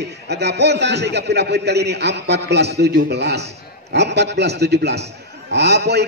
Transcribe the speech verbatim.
Agaponsa sehingga pindah poin kali ini empat belas tujuh belas. empat belas tujuh belas. Apoy